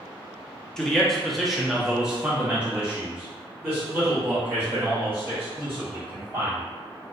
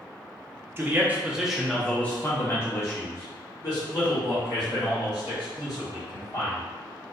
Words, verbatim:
To the exposition of those fundamental issues, this little book has been almost exclusively confined.